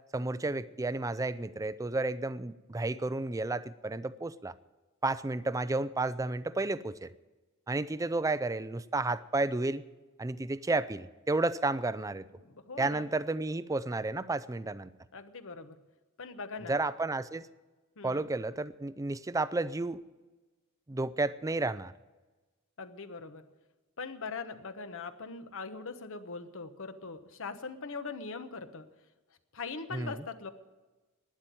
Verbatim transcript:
समोरच्या व्यक्ती आणि माझा एक मित्र आहे, तो जर एकदम घाई करून गेला तिथपर्यंत पोहोचला. पाच मिनिटं माझ्याहून पाच ते दहा मिनिटं पहिले पोहोचेल आणि तिथे तो काय करेल, नुसता हात-पाय धुईल आणि तिथे चहा पिईल. तेवढंच काम करणार आहे तो. हो ना. त्यानंतर तर मीही पोहोचणार आहे ना पाच मिनिटानंतर. अगदी बरोबर. पण बघा ना. जर आपण असेच हं. फॉलो केलं तर नि निश्चित आपला जीव धोक्यात नाही राहणार. अगदी बरोबर. पण बरा ना बघा ना, आपण आ, एवढं सगळं बोलतो, करतो. शासन पण एवढं नियम करतं. फाईन पण हं. बसतात लोक